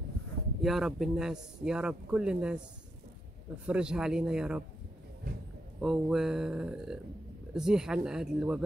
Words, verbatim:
يا رب الناس، يا رب كل الناس فرجها علينا يا رب، وزيح عن هذا الوباء.